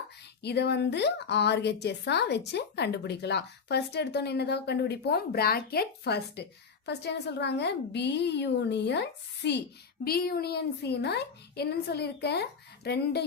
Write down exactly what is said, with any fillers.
இதை வந்து ஆர்ஹெச்எஸ்ஸா வச்சு கண்டுபிடிக்கலாம். ஃபர்ஸ்ட் எடுத்தோன்னு என்னதான் கண்டுபிடிப்போம், பிராக்கெட் ஃபர்ஸ்ட். ஃபர்ஸ்ட் என்ன சொல்றாங்க, B union C. B union சினா என்னன்னு சொல்லியிருக்கேன், ரெண்டு